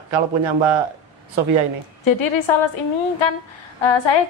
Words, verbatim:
kalau punya Mbak Sofia ini? Jadi Risoles ini kan uh, saya